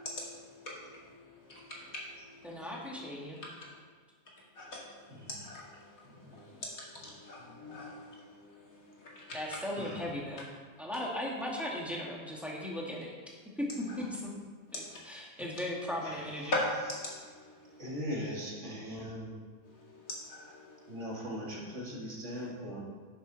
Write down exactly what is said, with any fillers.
Then I appreciate you. That's a little heavy though. A lot of, I, my chart in general, just like if you look at it, it's very prominent energy. It is, and you know, from a triplicity standpoint,